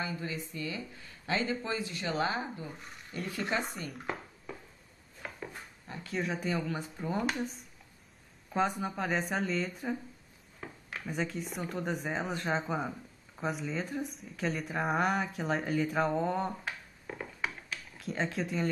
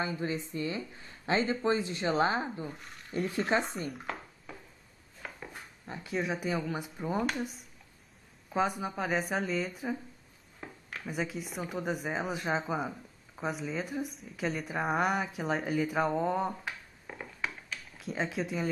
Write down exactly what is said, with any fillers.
endurecer. Aí depois de gelado, ele fica assim. Aqui eu já tenho algumas prontas. Quase não aparece a letra, mas aqui estão todas elas já com, a, com as letras. Aqui a letra A, aqui a letra O. Aqui, aqui eu tenho a